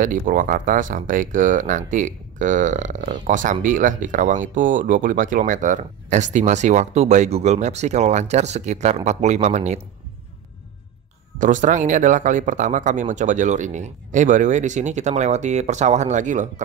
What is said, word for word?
di Purwakarta sampai ke nanti ke Kosambi lah di Karawang itu dua puluh lima kilometer. Estimasi waktu by Google Maps sih kalau lancar sekitar empat puluh lima menit. Terus terang ini adalah kali pertama kami mencoba jalur ini. Eh by the way di sini kita melewati persawahan lagi loh.